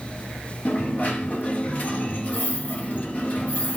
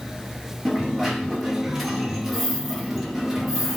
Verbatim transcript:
(no speech)